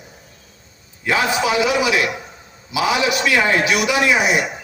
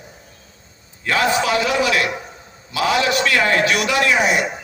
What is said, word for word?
याच पालघरमध्ये महालक्ष्मी आहे, जीवदानी आहे.